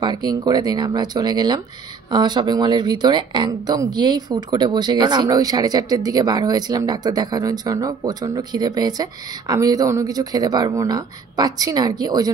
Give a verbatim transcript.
Parking করে দেন আমরা চলে গেলাম শপিং মলের ভিতরে। একদম গিয়েই ফুড কোর্টে বসে গেছি। আমরা ওই সাড়ে চারটের দিকে বার হয়েছিলাম ডাক্তার দেখানোর জন্য। প্রচণ্ড খিদে পেয়েছে। আমি যেহেতু অন্য কিছু খেতে পারবো না পাচ্ছি না আর কি, ওই